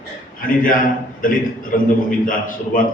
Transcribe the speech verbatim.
आणि ज्या दलित रंगभूमीचा सुरुवात